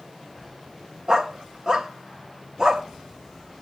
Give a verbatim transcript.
(no speech)